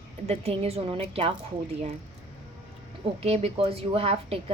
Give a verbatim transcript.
The thing is उन्होंने क्या खो दिया है. Okay, because you have taken